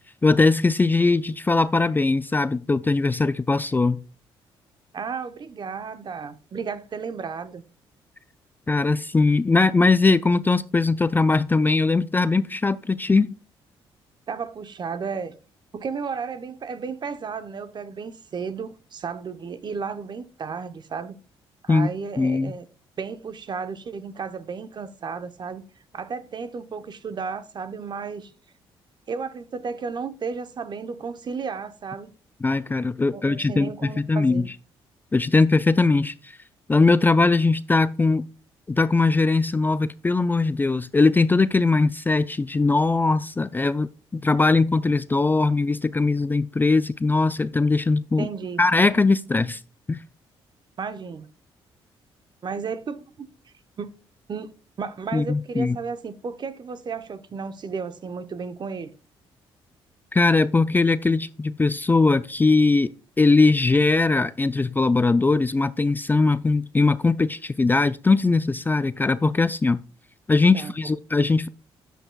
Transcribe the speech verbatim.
Eu até esqueci de, de te falar parabéns, sabe, pelo teu aniversário que passou. Ah, obrigada. Obrigada por ter lembrado. Cara, assim, mas, mas e aí, como estão as coisas no teu trabalho também? Eu lembro que tava bem puxado pra ti. Tava puxado, é. Porque meu horário é bem, é bem pesado, né? Eu pego bem cedo, sábado do dia, e largo bem tarde, sabe? Sim, Aí é, sim. é é bem puxado, eu chego em casa bem cansada, sabe? Até tento um pouco estudar, sabe? Mas eu acredito até que eu não esteja sabendo conciliar, sabe? Ai, cara, eu, Não, eu não te sei nem entendo como fazer. perfeitamente. Eu te entendo perfeitamente. Lá no meu trabalho, a gente tá com, tá com uma gerência nova que, pelo amor de Deus, ele tem todo aquele mindset de, nossa, é, trabalho enquanto eles dormem, vista a camisa da empresa, que, nossa, ele tá me deixando com Entendi, careca de estresse. imagino. Mas é porque Hum, hum, ma- Mas eu Sim, queria sim. saber assim, por que que você achou que não se deu assim muito bem com ele? Cara, é porque ele é aquele tipo de pessoa que ele gera entre os colaboradores uma tensão uma, com- e uma competitividade tão desnecessária, cara, porque assim, ó, a gente Tá. faz, o- a gente